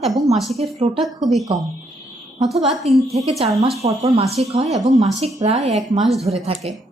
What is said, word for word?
এবং মাসিকের ফ্লোটা খুবই কম, অথবা তিন থেকে চার মাস পর পর মাসিক হয় এবং মাসিক প্রায় এক মাস ধরে থাকে।